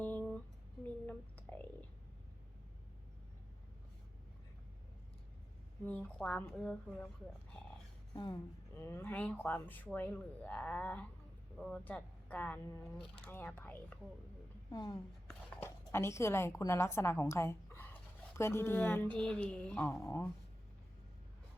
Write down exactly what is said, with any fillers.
มีน้ำใจมีความเอื้อเฟื้อเผื่อแผ่ให้ความช่วยเหลือรู้จักการให้อภัยผู้อื่นอันนี้คืออะไรคุณลักษณะของใครเพื่อนที่ดีเพื่อนที่ดีอ๋อ